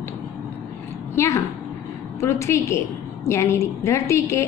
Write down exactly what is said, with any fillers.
यहाँ पृथ्वी के यानी धरती के